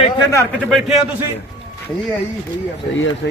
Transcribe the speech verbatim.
ਇੱਥੇ ਨਰਕ 'ਚ ਬੈਠੇ ਆ ਤੁਸੀਂ। ਸਹੀ ਹੈ ਜੀ, ਸਹੀ ਹੈ, ਸਹੀ ਹੈ।